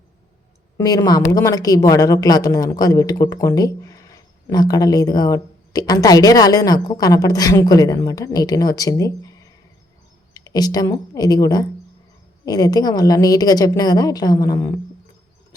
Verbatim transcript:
మీరు మామూలుగా మనకి బార్డర్ క్లాత్ ఉన్నది అనుకో అది పెట్టి కుట్టుకోండి. నాకు అక్కడ లేదు కాబట్టి అంత ఐడియా రాలేదు, నాకు కనపడుతుంది అనుకోలేదు అనమాట. నీట్గానే వచ్చింది, ఇష్టము ఇది కూడా. ఇదైతే ఇక మళ్ళీ నీట్గా చెప్పినా కదా, ఇట్లా మనం